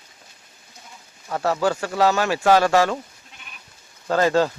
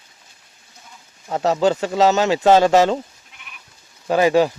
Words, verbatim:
आता बरसक लांब आम्ही चालत आलो. तर इथं